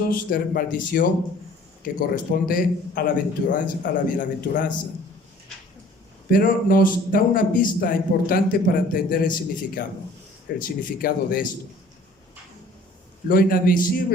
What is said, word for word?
de maldición que corresponde a la bienaventuranza, a la bienaventuranza. Pero nos da una pista importante para entender el significado, el significado de esto. Lo inadmisible